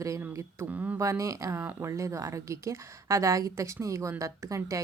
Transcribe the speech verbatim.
ನಮಗೆ ತುಂಬಾ ಒಳ್ಳೆಯದು ಆರೋಗ್ಯಕ್ಕೆ. ಅದಾಗಿದ ತಕ್ಷಣ ಈಗ ಒಂದು ಹತ್ತು ಗಂಟೆ